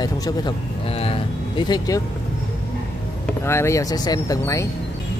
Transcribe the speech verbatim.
Thông số kỹ thuật à, lý thuyết trước. Rồi bây giờ sẽ xem từng máy.